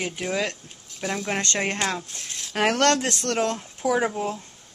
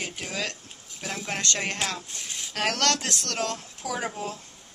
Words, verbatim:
You do it, but I'm going to show you how. And I love this little portable